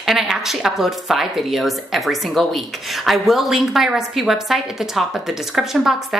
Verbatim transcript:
and I actually upload five videos every single week. I will link my recipe website at the top of the description box.